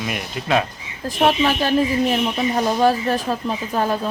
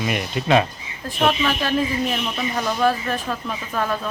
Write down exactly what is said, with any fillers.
মেয়ে, ঠিক না? সৎ মাকে নিজের মেয়ের মতন ভালোবাসবে, সৎ মাকে তো আলাদা